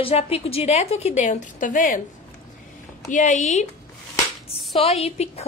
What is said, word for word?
Eu já pico direto aqui dentro, tá vendo? E aí, só ir picando.